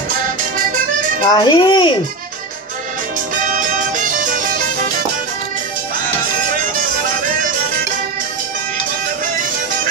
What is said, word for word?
Aí.